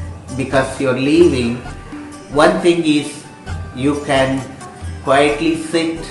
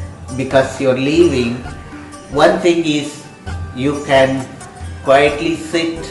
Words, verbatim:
because you're leaving, one thing is you can quietly sit